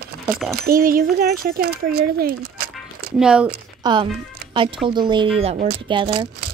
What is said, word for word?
Let's go. David, you forgot to check out for your thing. No, um, I told the lady that we're together.